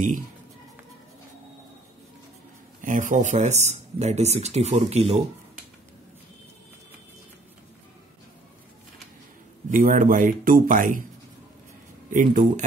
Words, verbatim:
f of s, that is sixty-four kilo, divided by two pi into